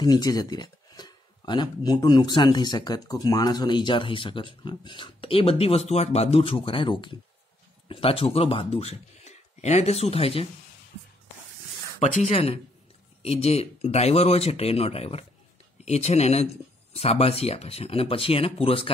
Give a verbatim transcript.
તે નીચે જતી રહે અને મોટું નુકસાન થઈ શકે, કોઈક માણસોને ઈજા થઈ શકે. તો એ બધી વસ્તુ આ બહાદુર છોકરાએ રોકી. તો આ છોકરો બહાદુર છે. એના રીતે શું થાય છે પછી છે ને એ જે ડ્રાઈવર હોય છે, ટ્રેનનો ડ્રાઈવર, એ છે ને એને શાબાશી આપે છે અને પછી એને પુરસ્કાર